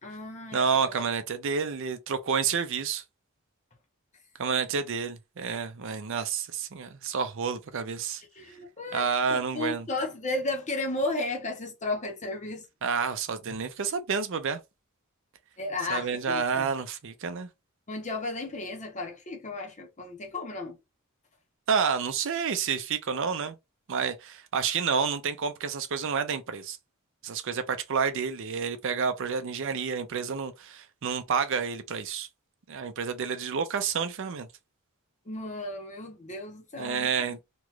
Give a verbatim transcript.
Ah, Não, a caminhonete é dele, ele trocou em serviço. A caminhonete é dele. É, mas nossa senhora, só rolo pra cabeça. Ah, não o aguento. sócio dele deve querer morrer com essas trocas de serviço. Ah, o sócio dele nem fica sabendo, se bobear. Será que Sabendo fica? já, ah, não fica, né? Mundial vai da empresa, claro que fica, eu acho. Não tem como não. Ah, não sei se fica ou não, né? Mas acho que não, não tem como, porque essas coisas não é da empresa. Essas coisas é particular dele. Ele pega o projeto de engenharia, a empresa não, não paga ele pra isso. A empresa dele é de locação de ferramenta. Mano, meu Deus do céu. É,